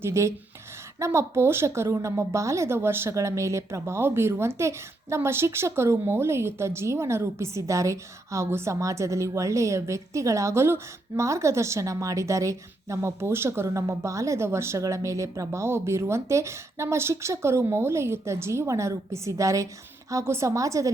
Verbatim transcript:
ಇದೆ. ನಮ್ಮ ಪೋಷಕರು ನಮ್ಮ ಬಾಲ್ಯದ ವರ್ಷಗಳ ಮೇಲೆ ಪ್ರಭಾವ ಬೀರುವಂತೆ ನಮ್ಮ ಶಿಕ್ಷಕರು ಮೌಲ್ಯಯುತ ಜೀವನ ರೂಪಿಸಿದ್ದಾರೆ ಹಾಗೂ ಸಮಾಜದಲ್ಲಿ ಒಳ್ಳೆಯ ವ್ಯಕ್ತಿಗಳಾಗಲು ಮಾರ್ಗದರ್ಶನ ಮಾಡಿದ್ದಾರೆ. ನಮ್ಮ ಪೋಷಕರು ನಮ್ಮ ಬಾಲ್ಯದ ವರ್ಷಗಳ ಮೇಲೆ ಪ್ರಭಾವ ಬೀರುವಂತೆ ನಮ್ಮ ಶಿಕ್ಷಕರು ಮೌಲ್ಯಯುತ ಜೀವನ ರೂಪಿಸಿದ್ದಾರೆ ಹಾಗೂ ಸಮಾಜದಲ್ಲಿ